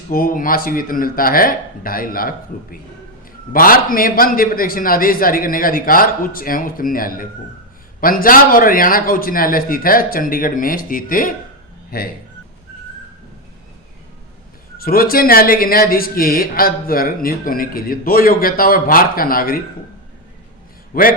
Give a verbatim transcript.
को मासिक वेतन मिलता है ढाई लाख रुपए। भारत में बंद प्रोटेक्शन आदेश जारी करने का अधिकार उच्च एवं उच्चतम न्यायालय को। पंजाब और हरियाणा का उच्च न्यायालय स्थित है चंडीगढ़ में स्थित है। सर्वोच्च न्यायालय के न्यायाधीश के अध्यक्ष नियुक्त होने के लिए दो योग्यता, वह भारत का नागरिक हो, वह